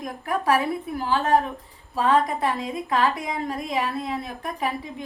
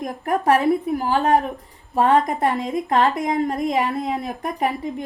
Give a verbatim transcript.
యొక్క పరిమితి మోలార్ వాహకత అనేది కాటయాన్ మరియు యానయాన్ యొక్క కంట్రిబ్యూషన్